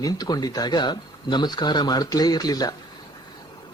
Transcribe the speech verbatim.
ನಿಂತುಕೊಂಡಿದ್ದಾಗ ನಮಸ್ಕಾರ ಮಾಡ್ತಲೇ ಇರ್ಲಿಲ್ಲ.